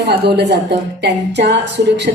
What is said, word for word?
मागवलं जातं त्यांच्या सुरक्षा